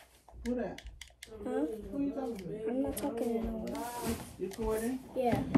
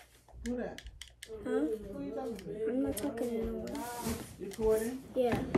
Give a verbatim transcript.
Huh? I'm not talking anymore. You recording? Yeah.